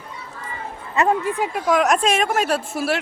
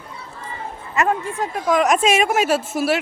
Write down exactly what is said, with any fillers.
এখন কিছু একটা কর। আচ্ছা এরকমই তো সুন্দর